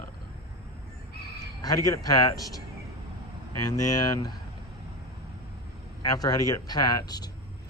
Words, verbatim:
I had to get it patched, and then after I had to get it patched,